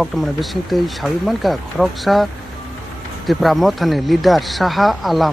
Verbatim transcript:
Bising tei Sawi Manka Khoroksa Tipra Mothani leader Saha Alam